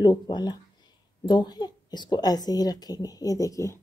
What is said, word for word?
Loop वाला दो है, इसको ऐसे ही रखेंगे। ये देखिए